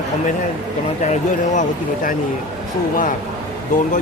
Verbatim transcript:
คอมเมนต์ให้กำลังใจเยอะนะว่าหัวจิตหัวใจนี่สู้มากโดนก็